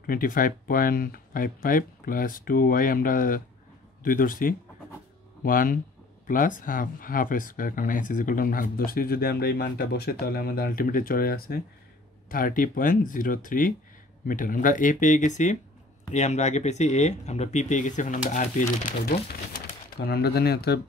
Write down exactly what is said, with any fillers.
Twenty five point five five plus two Y আমরা দুই ধরছি one plus half half square, কারণ S is equal to half ধরছি। যদি আমরা এই মানটা বসে তাহলে আমাদের আলটিমেটলি চলে আসে thirty point zero three metre. আমরা এ পেয়ে গেছি, এ আমরা আগে পেয়েছি এ, আমরা পি পেয়ে গেছি, এখন আমরা আর পেয়ে যেতে পারবো, কারণ আমরা জানি অর্থাৎ